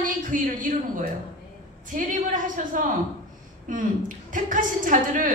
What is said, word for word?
그 일을 이루는 거예요. 재림을 하셔서 음, 택하신 자들을